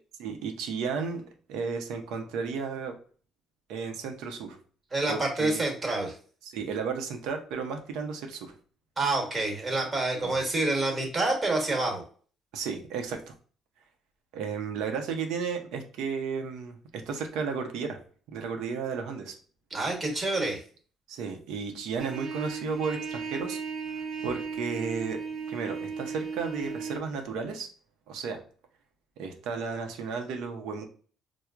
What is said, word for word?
Sí, y Chillán eh, se encontraría en centro-sur, En la parte porque central. sí, en la parte central, pero más tirando hacia el sur. Ah, ok. En la, pa- como decir, en la mitad, pero hacia abajo. Sí, exacto. Em, la gracia que tiene es que em, está cerca de la cordillera, de la cordillera de los Andes. Ay, qué chévere. Sí, y Chillán es muy conocido por extranjeros porque, primero, está cerca de reservas naturales, o sea, está la Nacional de los Huemules,